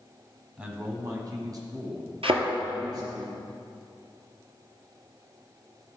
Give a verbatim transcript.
And while my king is poor, I must live.